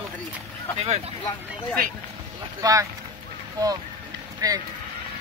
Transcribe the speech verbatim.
seven, six, five, four, three.